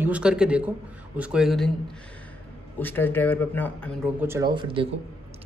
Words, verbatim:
use करके देखो उसको, एक दो दिन उस टेस्ट ड्राइवर पे अपना आई मीन रोम को चलाओ, फिर देखो